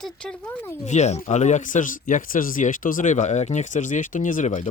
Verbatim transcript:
czerwona już. Wiem, ale jak chcesz, jak chcesz zjeść, to zrywaj, a jak nie chcesz zjeść, to nie zrywaj.